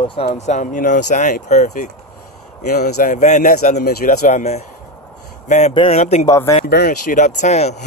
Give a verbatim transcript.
Something, something, you know what I'm saying? I ain't perfect. You know what I'm saying? Van Ness Elementary, that's what I meant. Van Buren, I'm thinking about Van Buren Street uptown.